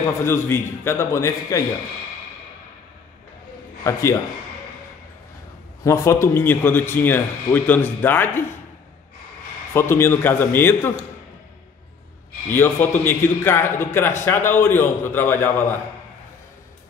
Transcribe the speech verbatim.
para fazer os vídeos. Cada boné fica aí, ó. Aqui, ó. Uma foto minha quando eu tinha oito anos de idade. Foto minha no casamento. E a foto minha aqui do, do crachá da Orion, que eu trabalhava lá.